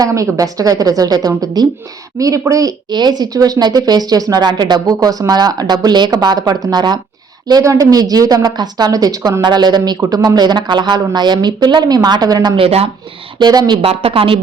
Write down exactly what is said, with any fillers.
మీకు బెస్ట్గా అయితే రిజల్ట్ అయితే ఉంటుంది. మీరు ఇప్పుడు ఏ సిచ్యువేషన్ అయితే ఫేస్ చేస్తున్నారా, అంటే డబ్బు కోసమా, డబ్బు లేక బాధపడుతున్నారా, లేదు అంటే మీ జీవితంలో కష్టాలను తెచ్చుకొని ఉన్నారా, లేదా మీ కుటుంబంలో ఏదైనా కలహాలు ఉన్నాయా, మీ పిల్లలు మీ మాట వినడం లేదా, లేదా మీ భర్త కానీ